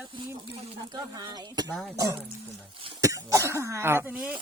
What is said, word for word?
ทีนี้อยู่ๆมันก็หายได้หายแล้วทีนี้